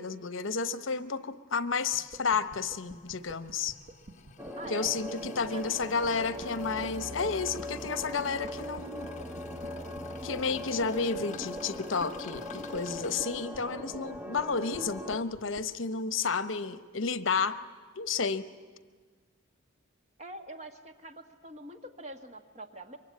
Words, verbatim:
das blogueiras, essa foi um pouco a mais fraca, assim, digamos. Porque eu sinto que tá vindo essa galera que é mais... É isso, porque tem essa galera que não... que meio que já vive de TikTok e coisas assim, então eles não valorizam tanto, parece que não sabem lidar, não sei. É, eu acho que acaba ficando muito preso na própria